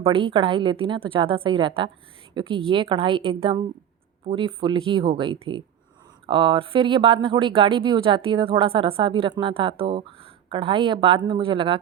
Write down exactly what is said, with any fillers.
बड़ी कढ़ाई लेती ना तो ज़्यादा सही रहता, क्योंकि ये कढ़ाई एकदम पूरी फुल ही हो गई थी। और फिर ये बाद में थोड़ी गाढ़ी भी हो जाती है तो थोड़ा सा रसा भी रखना था, तो कढ़ाई अब बाद में मुझे लगा